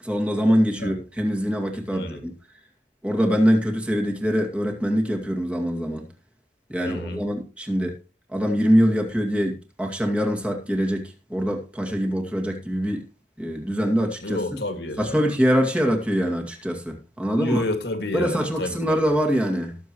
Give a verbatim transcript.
Salonda zaman geçiriyorum. Temizliğine vakit Evet. harcıyorum. Orada benden kötü seviyedekilere öğretmenlik yapıyorum zaman zaman. Hı Yani o hı. zaman şimdi adam yirmi yıl yapıyor diye akşam yarım saat gelecek, orada paşa gibi oturacak gibi bir e, düzende Yo, açıkçası. tabii ya Saçma bir canım. hiyerarşi yaratıyor yani açıkçası. Anladın mı? Yo yo, tabii Böyle ya saçma tabii. kısımları da var yani.